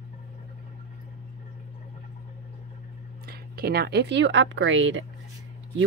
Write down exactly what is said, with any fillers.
Okay, now if you upgrade, you